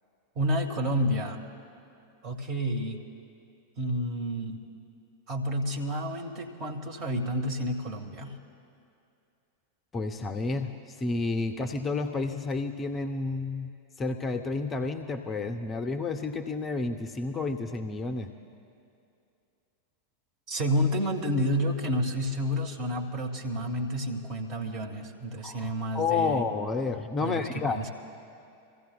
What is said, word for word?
Una de Colombia. Ok. Mm, ¿aproximadamente cuántos habitantes tiene Colombia? Pues a ver, si casi todos los países ahí tienen cerca de treinta, veinte, pues me arriesgo a decir que tiene veinticinco o veintiséis millones. Según tengo entendido yo, que no estoy seguro, son aproximadamente cincuenta millones. Entonces tiene más de, Joder, no de me los que digas. piensa.